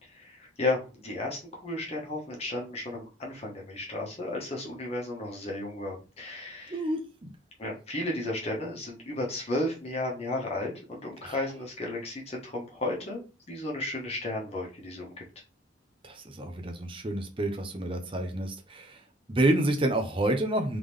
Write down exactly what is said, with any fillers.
Ja, die ersten Kugelsternhaufen entstanden schon am Anfang der Milchstraße, als das Universum noch sehr jung war. Ja, viele dieser Sterne sind über zwölf Milliarden Jahre alt und umkreisen das Galaxiezentrum heute wie so eine schöne Sternwolke, die sie umgibt. Das ist auch wieder so 'n schönes Bild, was du mir da zeichnest. Bilden sich denn auch heute noch